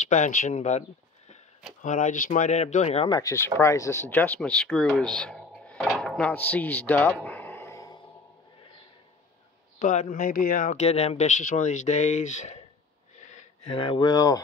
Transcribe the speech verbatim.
suspension, but what I just might end up doing here, I'm actually surprised this adjustment screw is not seized up. But maybe I'll get ambitious one of these days, and I will